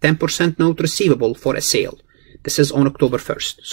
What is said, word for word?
ten percent note receivable for a sale. This is on October first.